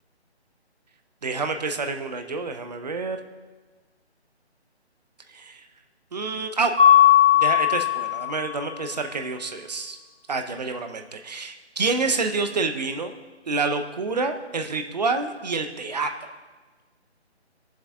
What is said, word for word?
Déjame pensar en una yo, déjame ver. Mm, ¡au! Deja, esta es buena. Dame, dame pensar qué Dios es. Ah, ya me llegó a la mente. ¿Quién es el Dios del vino, la locura, el ritual y el teatro?